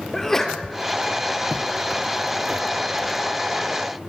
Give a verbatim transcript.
(no speech)